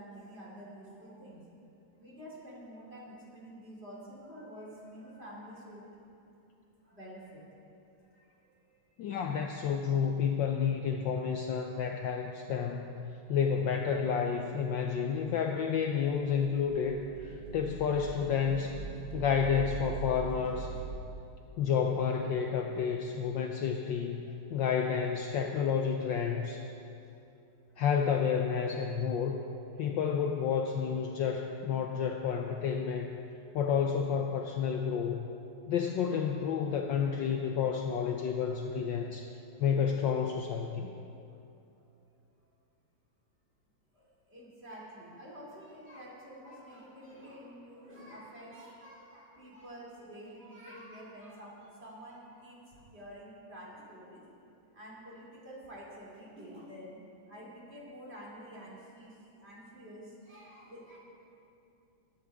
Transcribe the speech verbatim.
many other useful things. Media spend more time explaining these all simple words many families would benefit. Yeah, that's so true. People need information that helps them live a better life. Imagine if everyday news included tips for students, guidance for farmers, job market updates, women safety, guidance, technology trends, health awareness, and more. People would watch news just not just for entertainment, but also for personal growth. This could improve the country because knowledgeable citizens make a strong society. Exactly. I also think that so much negativity in news affects people's daily behavior when some someone keeps hearing crime stories and political fights every day. Then I became more angry, anxious, anxious with